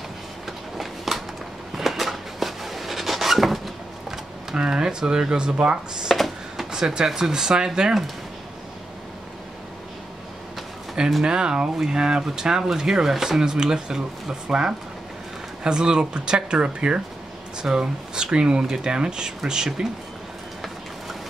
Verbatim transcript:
Alright, so there goes the box. Set that to the side there. And now we have the tablet here. As soon as we lift the, the flap, has a little protector up here, so the screen won't get damaged for shipping.